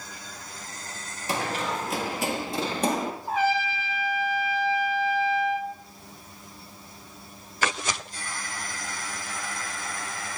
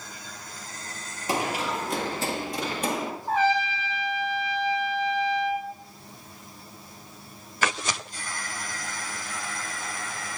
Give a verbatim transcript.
(no speech)